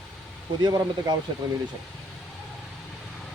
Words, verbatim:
പുതിയ പറമ്പത്തെ കാവക്ഷേത്രം വീതിശം.